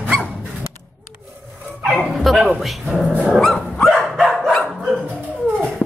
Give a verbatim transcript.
Попробуй.